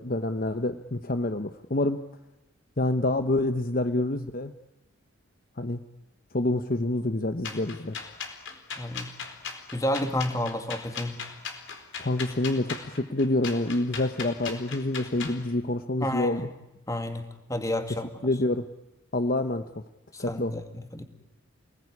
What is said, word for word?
dönemlerde mükemmel olur. Umarım yani daha böyle diziler görürüz de hani çoluğumuz çocuğumuz da güzel diziler izler. Yani, güzeldi kanka valla sohbetin. Kanka seninle çok teşekkür ediyorum. Yani iyi güzel şeyler paylaştın. Bizim de sevdiği diziyi konuşmamız iyi oldu. Aynen. Aynen. Hadi iyi Teşekkür akşamlar. ediyorum. Allah'a emanet ol. Dikkatli Sen ol. de. Hadi.